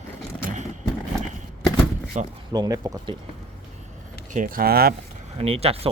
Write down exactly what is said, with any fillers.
ก็ลงได้ปกติโอเคครับอันนี้จัดส่ง